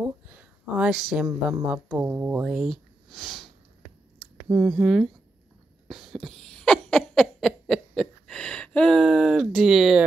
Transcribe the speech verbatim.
Aw, Simba, my boy. Mm-hmm. Oh, dear.